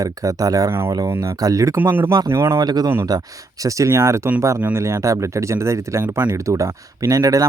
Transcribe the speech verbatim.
ഇറക്കുക തല ഇറങ്ങണ പോലെ തോന്നുക, കല്ലെടുക്കുമ്പോൾ അങ്ങോട്ട് മറിഞ്ഞു പോകണ പോലെയൊക്കെ തോന്നും കേട്ടോ. പക്ഷേ സ്റ്റിൽ ഞാൻ ആരത്തൊന്നും പറഞ്ഞു തന്നില്ല, ഞാൻ ടാബ്ലറ്റ് അടിച്ചതിൻ്റെ ധൈര്യത്തിൽ അങ്ങോട്ട് പണിയെടുത്തു വിട്ടാൽ. പിന്നെ അതിൻ്റെ ഇടയിൽ